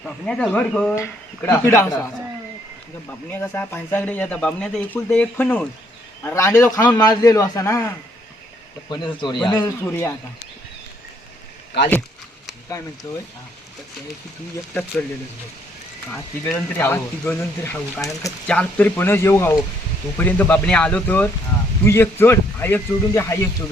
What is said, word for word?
बापण्याचा घर घर इकडे बापण्या कसा पायसाकडे येतात बापण्याचा एकुलता एक फणस आणि रांडे तो खाऊन माजलेलो असा ना फणस चोरी फणस चोरी आता काल काय म्हणतोय तू एकटाच चढलेलो तिघजण तरी हवं तिघजण तरी हवं कारण का चार तरी फणस येऊ हवं तोपर्यंत बापणे आलो तर तू एक चढ हा एक चढून दे हा एक चढून